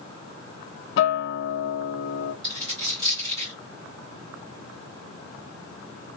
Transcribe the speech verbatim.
(no speech)